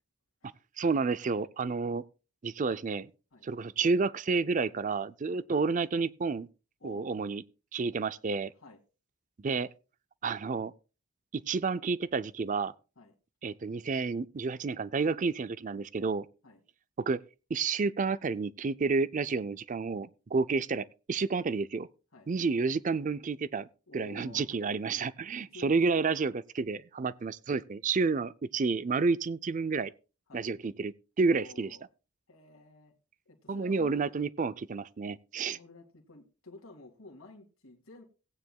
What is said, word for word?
あ、そうなんですよ。あの、実はですね、はい。それこそ中学生ぐらいからずーっとオールナイトニッポンを主に聞いてまして、はい。で、あの、一番聞いてた時期は、はい。えっと、にせんじゅうはちねんかん大学院生の時なんですけど、はい。僕、いっしゅうかんあたりに聞いてるラジオの時間を合計したら、いっしゅうかんあたりですよ。はい。にじゅうよじかんぶん聞いてたぐらいの時期おがありました。ー。それぐらいラジオが好きでハマってました。そうですね。週のうち丸いちにちぶんぐらいラはい。ジオ聞いてるっていうぐらい好きでした。おー。えー、えっと、それ主にオールは、ナイトニッポンを聞いてますね。オールナイトニッポンってことはもうほぼ毎日、全、